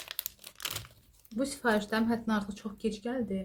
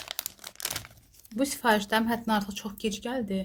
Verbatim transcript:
Bu sifarişlərim həddən artıq çox gec gəldi.